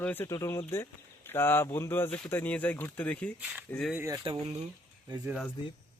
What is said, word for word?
রয়েছে টোটোর মধ্যে। তা বন্ধু আজ কোথায় নিয়ে যাই ঘুরতে দেখি। এই যে একটা বন্ধু, এই যে রাজদীপ,